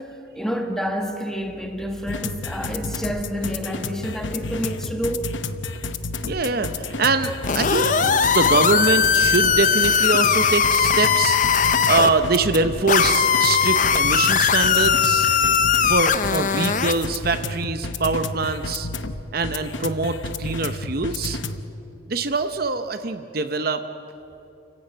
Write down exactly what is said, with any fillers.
you know does create big difference. Uh, it's just the realization that people needs to do. Yeah, yeah. And I think the government should definitely also take steps. Uh, they should enforce strict emission standards for, for vehicles, factories, power plants, and, and promote cleaner fuels. They should also, I think, develop